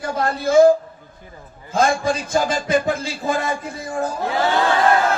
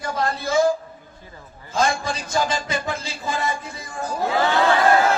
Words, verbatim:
वालियों, हर परीक्षा में paper leak हो रहा है कि नहीं हो रहा?